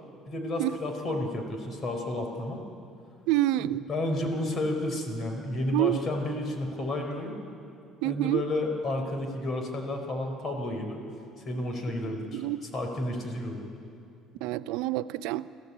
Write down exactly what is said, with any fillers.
Bir de biraz platforming yapıyorsun, sağa sola atlama. Hmm. Bence bunu sevebilirsin yani. Yeni başlayan biri için kolay bir oyun. Hem de böyle arkadaki görseller falan tablo gibi. Senin hoşuna gidebilir. Sakinleştirici bir oyun. Evet, ona bakacağım.